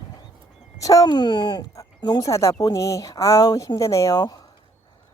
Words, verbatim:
처음 농사다 보니 아우 힘드네요.